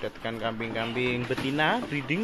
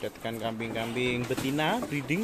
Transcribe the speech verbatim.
Dapatkan kambing-kambing betina breeding.